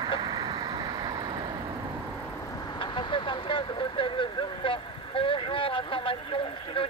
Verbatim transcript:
soixante-quinze, hôtel deux fois. Bonjour, information, kilo